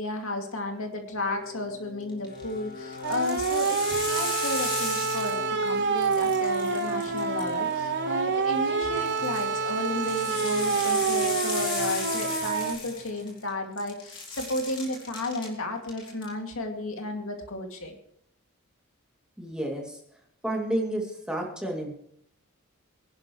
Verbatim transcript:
area has started the tracks or swimming the pool. Uh, so it's a hard for the fish for to complete at the international level. But initiate like Olympic goals reflect or uh, ch- trying to change that by supporting the talent, athlete financially and with coaching. Yes, funding is such an